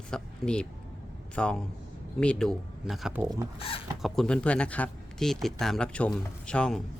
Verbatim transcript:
หนีบซองมีดดูนะครับผมขอบคุณเพื่อนๆนะครับที่ติดตามรับชมช่อง